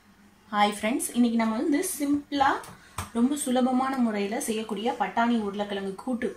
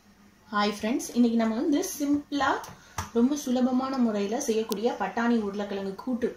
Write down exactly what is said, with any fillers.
hi friends, இன்னைக்கு நம்ம வந்து சிம்பிளா ரொம்ப சுலபமான முறையில் செய்யக்கூடிய பட்டாணி உருளைக்கிழங்கு கூட்டு